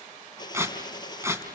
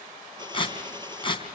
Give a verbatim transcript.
(no speech)